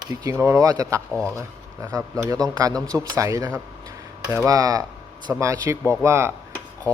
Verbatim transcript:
จริงๆเราว่าจะตักออกนะนะครับเราจะต้องการน้ำซุปใสนะครับแต่ว่าสมาชิกบอกว่า